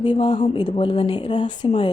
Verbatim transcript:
വിവാഹം ഇതുപോലെ തന്നെ രഹസ്യമായ